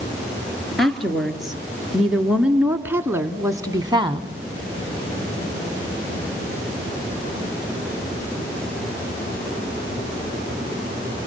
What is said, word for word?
Afterwards, neither woman nor peddler was to be found.